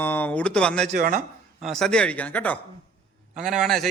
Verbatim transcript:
ഉടുത്ത് വന്നേച്ച് വേണം സദ്യ കഴിക്കാൻ കേട്ടോ. അങ്ങനെ വേണേ